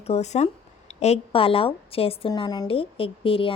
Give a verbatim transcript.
కోసం ఎగ్ పలావ్ చేస్తున్నానండి, ఎగ్ బిర్యానీ.